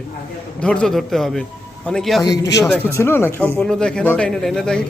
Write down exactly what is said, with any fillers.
ধৈর্য ধরতে হবে। অনেকে আছে ভিডিও দেখে ছিল না সম্পূর্ণ দেখে না, টাইনে টাইনে দেখে